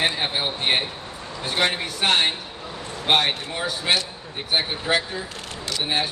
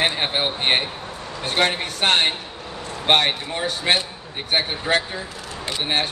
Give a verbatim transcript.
N F L P A is going to be signed by DeMaurice Smith, the Executive Director of the National